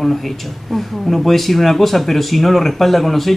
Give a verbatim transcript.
con los hechos. Uh-huh. Uno puede decir una cosa, pero si no lo respalda con los hechos,